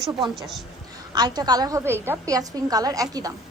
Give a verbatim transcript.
একশো পঞ্চাশ। আরেকটা কালার হবে এইটা পেঁয়াজ পিঙ্ক কালার, একই দাম